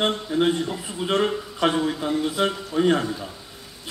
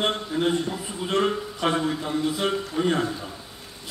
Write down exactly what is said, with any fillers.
에너지 흡수 구조를 가지고 있다는 것을 의미합니다.